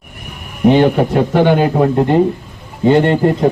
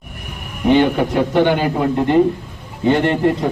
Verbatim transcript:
ఈ యొక్క చెత్తననేటువంటిది ఏదైతే